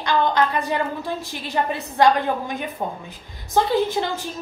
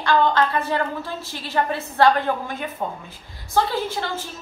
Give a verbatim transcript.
a, a casa já era muito antiga e já precisava de algumas reformas. Só que a gente não tinha